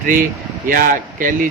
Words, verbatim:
या कैली